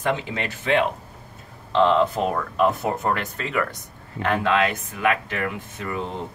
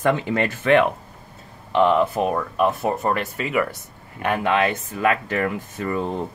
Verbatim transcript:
some image file uh, for uh, for for these figures, mm-hmm. and I select them through